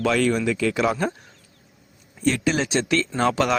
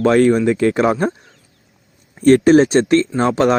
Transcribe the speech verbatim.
ரூபாய் வந்து கேட்குறாங்க. எட்டு லட்சத்தி நாற்பதாயிரம்